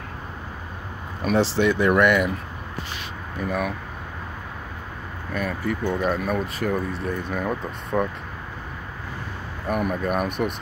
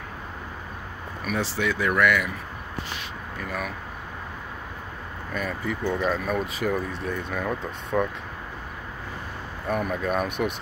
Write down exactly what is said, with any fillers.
unless they, they ran, you know. Man, people got no chill these days, man. What the fuck? Oh my God, I'm so